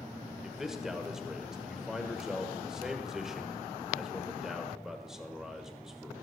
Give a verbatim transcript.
If this doubt is raised, you find yourself in the same position as when the doubt about the sunrise was first